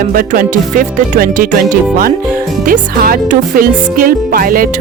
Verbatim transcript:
November twenty-fifth, twenty twenty-one. This hard-to-fill skill pilot